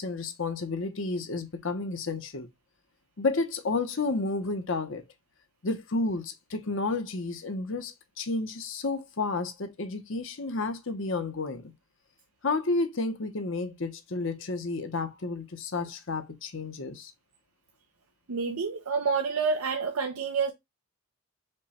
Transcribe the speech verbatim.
and responsibilities is becoming essential. But it's also a moving target. The rules, technologies, and risk changes so fast that education has to be ongoing. How do you think we can make digital literacy adaptable to such rapid changes? Maybe a modular and a continuous